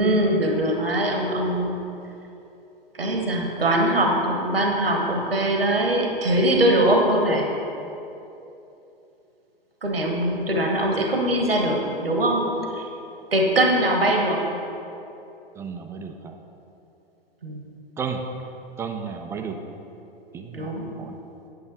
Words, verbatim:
Ừ, được được đấy ông ông cái gì toán học văn học ok đấy, thế thì tôi đố ông câu này. Câu này ông- tôi đoán là ông sẽ không nghĩ ra được đúng không? Cái cân nào bay được? Cân nào bay được hả? Ừ, Cân cân nào bay được? Tiếng Anh đúng. hỏi.